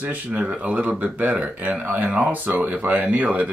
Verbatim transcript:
position it a little bit better, and and also if I anneal it